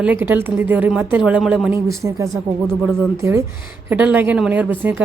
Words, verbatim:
ಅಲ್ಲೇ ಕಿಟಲ್ ತಂದಿದ್ದೇವ್ರಿ. ಮತ್ತೆ ಹೊಳೆ ಮಳೆ ಮನೆಗೆ ಬಿಸಿನೀರು ಕಾಸಕ್ಕೆ ಹೋಗೋದು ಬರೋದು ಅಂತೇಳಿ ಕಿಟಲ್ನಾಗೆ ನಮ್ಮ ಮನೆಯವ್ರು ಬಿಸಿನೀರು